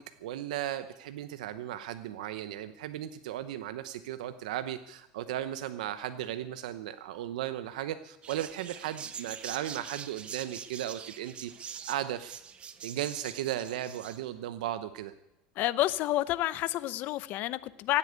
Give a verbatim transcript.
والّا بتحبي إن أنتِ تلعبيه مع حد معيّن؟ يعني بتحبي إن أنتِ تقعدي مع نفسِك كده تقعدي تلعبي أو تلعبي مثلًا مع حد غريب مثلًا أونلاين والّا حاجة، والّا بتحبي الحد ما تلعبي مع حد قدّامِك كده أو تبقي أنتِ قاعدة في جلسة كده لعب وقاعدين قدّام بعض وكده؟ آآ بُص، هو طبعًا حسب الظروف، يعني أنا كنت باع